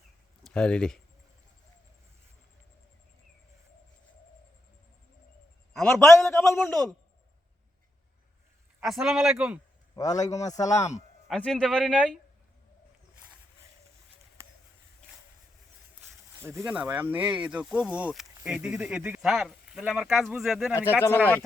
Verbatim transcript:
হ্যাঁ রেডি। আমার ভাই হলো কামাল মন্ডল। আসসালামু আলাইকুম। ওয়ালাইকুম আসসালাম। আমি চিনতে পারি নাই। এদিকে না ভাই, আপনি এই তো কবু এইদিকে এদিকে স্যার, তাহলে আমার কাজ বুঝিয়ে দেন। আমি কাজ